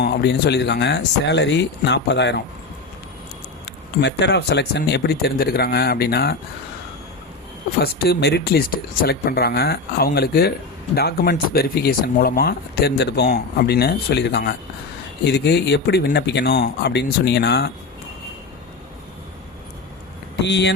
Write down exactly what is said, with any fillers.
அப்படின்னு சொல்லியிருக்காங்க. சேலரி நாற்பதாயிரம். மெத்தட் ஆஃப் செலெக்ஷன் எப்படி தேர்ந்தெடுக்கிறாங்க அப்படின்னா, ஃபஸ்ட்டு மெரிட் லிஸ்ட் செலக்ட் பண்ணுறாங்க. அவங்களுக்கு டாக்குமெண்ட்ஸ் வெரிஃபிகேஷன் மூலமாக தேர்ந்தெடுப்போம் அப்படின்னு சொல்லியிருக்காங்க. இதுக்கு எப்படி விண்ணப்பிக்கணும் அப்படின்னு சொன்னீங்கன்னா, டிஎன்